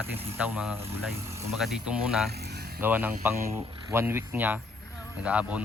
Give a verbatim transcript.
ating sitaw mga gulay. Kumbaga dito muna gawa ng pang one week niya, nag-aabono